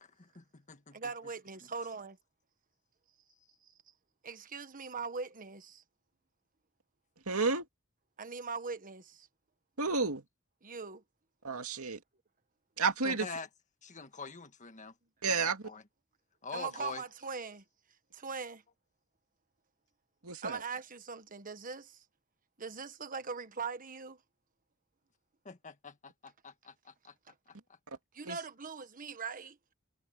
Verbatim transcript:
I got a witness. Hold on. Excuse me, my witness. Hmm? I need my witness. Who? You. Oh, shit. I pleaded. She's gonna call you into it now. Yeah, oh, I boy. Oh, I'm gonna boy. call my twin. Twin. What's I'm up? gonna ask you something. Does this does this look like a reply to you? You know the blue is me, right?